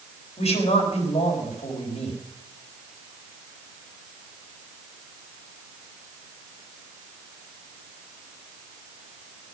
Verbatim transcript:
We shall not be long before we meet.